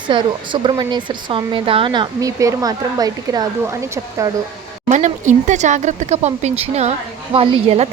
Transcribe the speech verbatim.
Sir Subrahmanyeswara స్వామి మీద ఆన, మీ పేరు మాత్రం బయటికి రాదు అని చెప్తాడు. మనం ఇంత జాగ్రత్తగా పంపించినా వాళ్ళు ఎలా